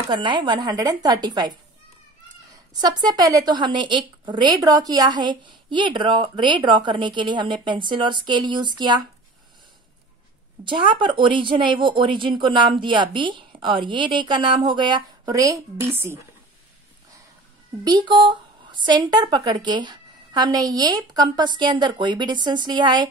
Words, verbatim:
करना है one hundred thirty five. सबसे पहले तो हमने एक रे ड्रॉ किया है। ये ड्रॉ रे ड्रॉ करने के लिए हमने पेंसिल और स्केल यूज किया। जहां पर ओरिजिन है वो ओरिजिन को नाम दिया बी और ये रे का नाम हो गया रे बी सी। बी को सेंटर पकड़ के हमने ये कंपास के अंदर कोई भी डिस्टेंस लिया है